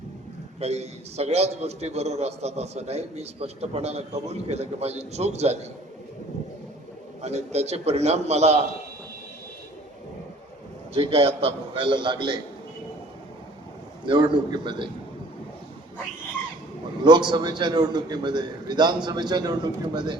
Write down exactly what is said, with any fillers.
काही सगळ्याच गोष्टी बरोबर असतात असं नाही. मी स्पष्टपणाने कबूल केलं की माझी चूक झाली आणि त्याचे परिणाम मला जे काही आता भोगायला लागले निवडणुकीमध्ये, लोकसभेच्या निवडणुकीमध्ये, विधानसभेच्या निवडणुकीमध्ये